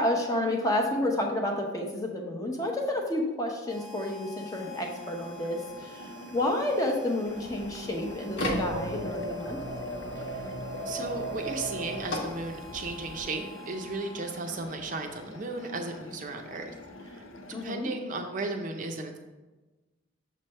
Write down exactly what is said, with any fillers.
astronomy class, we were talking about the phases of the moon. So I just had a few questions for you since you're an expert on this. Why does the moon change shape in the sky during the month? So, what you're seeing as the moon changing shape is really just how sunlight shines on the moon as it moves around Earth. Mm-hmm. Depending on where the moon is in its